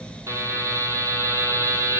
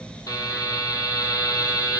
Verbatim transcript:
(no speech)